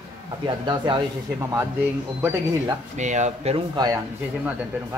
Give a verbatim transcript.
අපි අද දවසේ ආවේ විශේෂයෙන්ම මාධ්‍යයෙන් ඔබට ගිහිල්ලා මේ පෙරුම් කායන් විශේෂයෙන්ම දැන් පෙරුම්